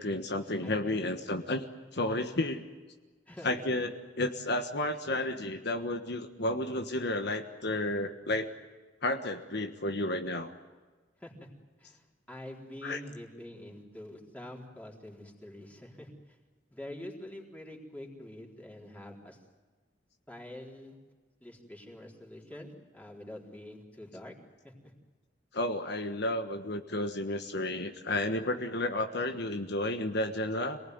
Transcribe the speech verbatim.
between something heavy and something. Sorry. Like it, it's a smart strategy. That would you what would you consider a lighter light-hearted read for you right now? I've been dipping into some cozy mysteries. They're usually pretty quick reads and have a stylish fishing resolution uh, without being too dark. Oh, I love a good cozy mystery. Uh, any particular author you enjoy in that genre?